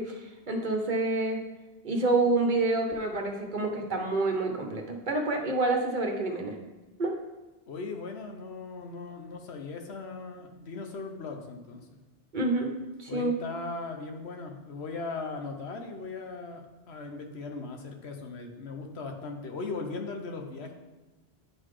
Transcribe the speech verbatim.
Entonces hizo un video que me parece como que está muy, muy completo. Pero pues igual hace sobre crímenes, ¿no? Uy, bueno, no, no, no sabía esa Dinosaur Blogs entonces. Uh-huh, sí. Oye, está bien bueno. Lo voy a anotar y voy a, a investigar más acerca de eso. Me, me gusta bastante. Oye, volviendo al de los viajes.